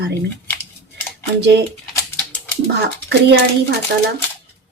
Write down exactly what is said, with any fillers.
मी म्हणजे भाकरी आणि भाताला